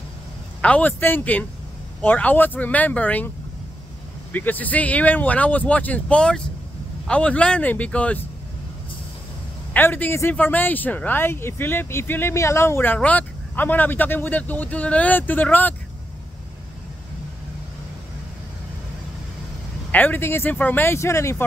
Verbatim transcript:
I was thinking, or I was remembering, because you see, even when I was watching sports, I was learning, because everything is information, right? If you leave, if you leave me alone with a rock, I'm gonna be talking with the, to, to, the, to the rock. Everything is information, and information